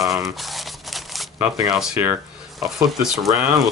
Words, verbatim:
Um, nothing else here. I'll flip this around. We'll